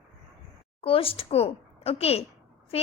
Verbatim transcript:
कोस्टको, okay.